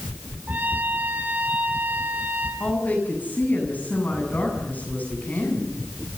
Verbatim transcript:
All they could see in the semi-darkness was the canyon.